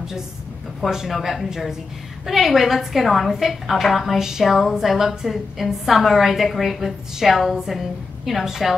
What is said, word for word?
just a portion of it, New Jersey. But anyway, let's get on with it. About my shells. I love to, in summer, I decorate with shells and, you know, shells.